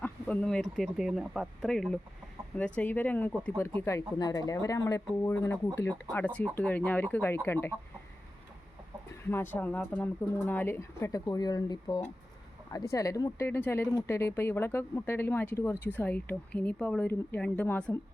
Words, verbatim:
ഒന്നും വരുത്തരുതെന്ന്. അപ്പോൾ അത്രയേ ഉള്ളൂ. എന്താ വെച്ചാൽ ഇവരങ്ങ് കൊത്തിപ്പെറുക്കി കഴിക്കുന്നവരല്ലേ, അവർ നമ്മളെപ്പോഴും ഇങ്ങനെ കൂട്ടിലിട്ട് അടച്ചിട്ട് കഴിഞ്ഞാൽ അവർക്ക് കഴിക്കണ്ടേ. മാഷാ അല്ലാഹ്. അപ്പോൾ നമുക്ക് മൂന്നാല് പെട്ടക്കോഴികളുണ്ട് ഇപ്പോൾ. അത് ചിലർ മുട്ടയിടും ചിലർ മുട്ടയിടും. ഇപ്പോൾ ഇവളൊക്കെ മുട്ടയിടൽ മാറ്റിയിട്ട് കുറച്ച് ദിവസമായി കേട്ടോ. ഇനിയിപ്പോൾ അവളൊരു രണ്ട് മാസം